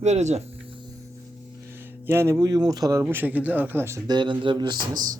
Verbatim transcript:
vereceğim. Yani bu yumurtaları bu şekilde arkadaşlar değerlendirebilirsiniz.